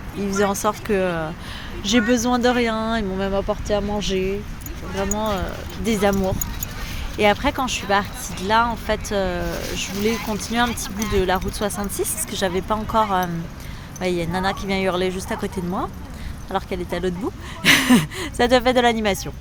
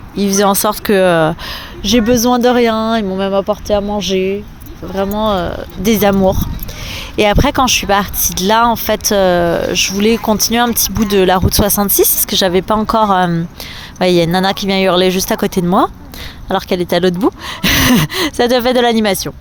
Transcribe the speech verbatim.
Ils faisaient en sorte que euh, j'ai besoin de rien, ils m'ont même apporté à manger, vraiment euh, des amours. Et après, quand je suis partie de là, en fait, euh, je voulais continuer un petit bout de la route soixante-six parce que j'avais pas encore... Euh... Ouais, y a une nana qui vient hurler juste à côté de moi, alors qu'elle était à l'autre bout. Ça te fait de l'animation.